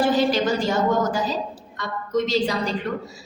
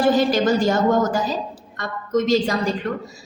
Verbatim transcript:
जो है टेबल दिया हुआ होता है, आप कोई भी एग्ज़ाम देख लो,